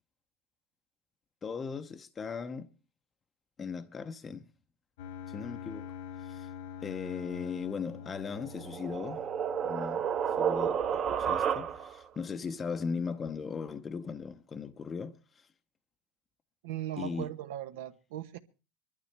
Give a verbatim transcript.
Todos están en la cárcel, si no me equivoco. Eh, bueno, Alan se suicidó, como seguro escuchaste. No sé si estabas en Lima cuando, o en Perú cuando, cuando ocurrió. No me Y acuerdo, la verdad. Uf,